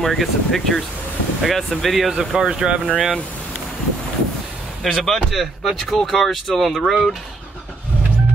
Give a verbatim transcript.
where I get some pictures. I got some videos of cars driving around. There's a bunch of bunch of cool cars still on the road.